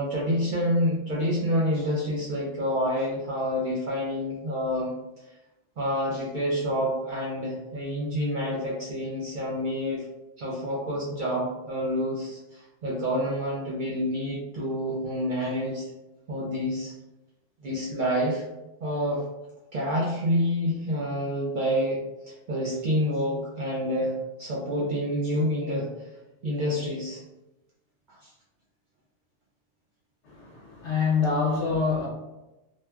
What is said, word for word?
Tradition, traditional industries like uh, oil uh, refining, um, uh, repair shop, and engine manufacturing uh, may uh, focus job uh, loss. The government will need to uh, manage uh, these this life uh, carefully uh, by risking work and uh, supporting new indu- industries. And also